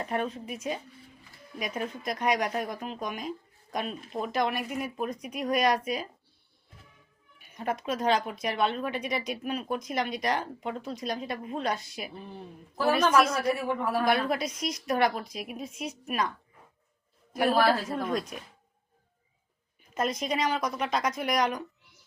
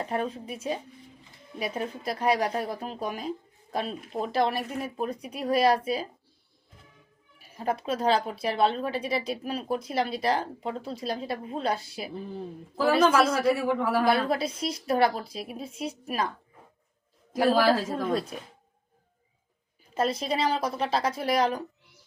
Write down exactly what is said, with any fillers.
ব্যথার ওষুধ দিচ্ছে, ব্যথার ওষুধটা খায় ব্যথা কত কমে, কারণ ওটা অনেক দিনের পরিস্থিতি হয়ে আছে, হঠাৎ করে ধরা পড়ছে। আর বালুরঘাটে যেটা ট্রিটমেন্ট করছিলাম, যেটা ফটো তুলছিলাম, সেটা ভুল আসছে, বালুরঘাটে সিস্ট ধরা পড়ছে, কিন্তু সিস্ট না, ভুল হয়েছে। তাহলে সেখানে আমার কতটা টাকা চলে গেল।